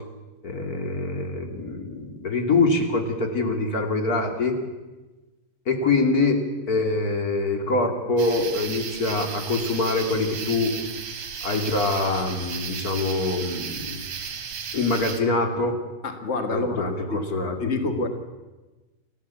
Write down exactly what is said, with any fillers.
eh, riduci il quantitativo di carboidrati e quindi eh, il corpo inizia a consumare quelli che tu hai già, diciamo, immagazzinato. Ah, guarda, allora, ti, ti dico questo.